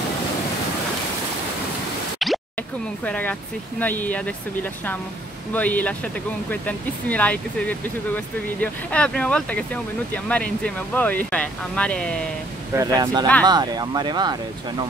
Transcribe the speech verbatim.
E comunque ragazzi, noi adesso vi lasciamo. Voi lasciate comunque tantissimi like se vi è piaciuto questo video. È la prima volta che siamo venuti a mare insieme a voi. Cioè, a mare... Per andare a mare, a mare mare, cioè non